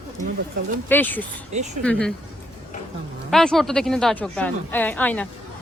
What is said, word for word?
Buna bakalım. beş yüz. beş yüz mü? Hı hı. Tamam. Ben şu ortadakini daha çok beğendim. Evet, aynen.